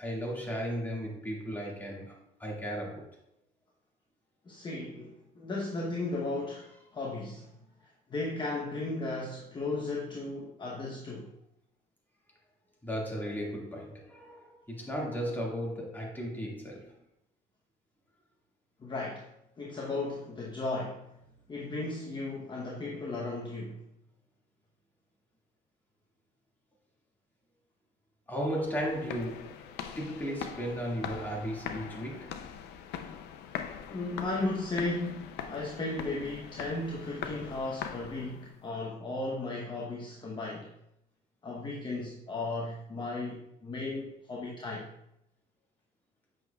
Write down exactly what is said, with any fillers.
I love sharing them with people I can I care about. See, that's the thing about hobbies. They can bring us closer to others too. That's a really good point. It's not just about the activity itself. Right. It's about the joy it brings you and the people around you. How much time do you typically spend on your hobbies each week? Mm, I would say I spend maybe ten to fifteen hours per week on all my hobbies combined. Uh, weekends are my main hobby time.